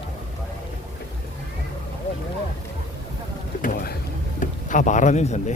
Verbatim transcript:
와, 다 마라 냄새인데.